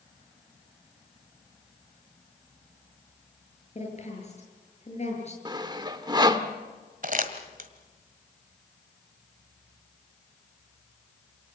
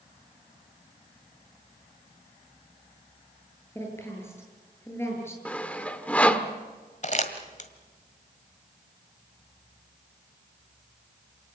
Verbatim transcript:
It had passed and vanished.